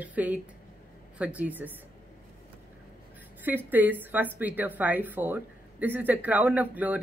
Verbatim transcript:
faith for Jesus. Fifth is First Peter five four. This is the crown of glory